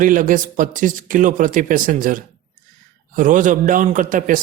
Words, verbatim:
Free luggage પચીસ kilo પ્રતિ passenger. રોજ અપડાઉન કરતા